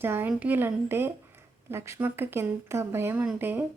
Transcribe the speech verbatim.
joint wheel అంటే లక్ష్మక్కకి ఎంత భయం అంటే